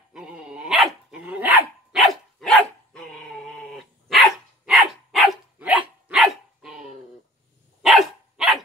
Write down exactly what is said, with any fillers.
(no speech)